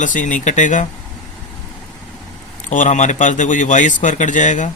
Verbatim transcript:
से नहीं कटेगा और हमारे पास देखो ये वाई स्क्वायर कट जाएगा।